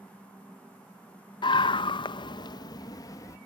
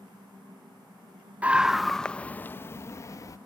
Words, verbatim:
(no speech)